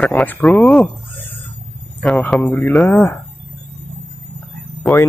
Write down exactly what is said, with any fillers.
Mas bro, alhamdulillah poin